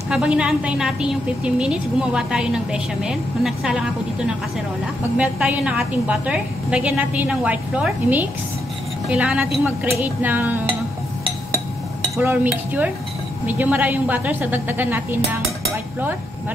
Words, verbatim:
Habang inaantay natin yung fifteen minutes, gumawa tayo ng bechamel. Nagsalang ako dito ng kaserola. Mag-melt tayo ng ating butter. Lagyan natin ng white flour. I-mix. Kailangan natin mag-create ng flour mixture. Medyo maraming butter, sa dagdagan natin ng white flour.